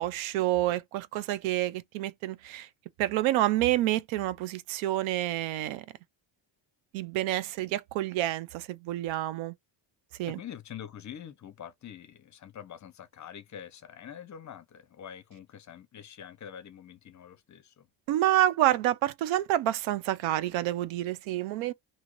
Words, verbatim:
Oscio è qualcosa che che ti mette n che perlomeno a me mette in una posizione di benessere, di accoglienza se vogliamo. E Sì. quindi facendo così tu parti sempre abbastanza carica e serena le giornate? O hai comunque sem riesci anche ad avere dei momenti no lo stesso? Ma guarda, parto sempre abbastanza carica devo dire, sì. Momen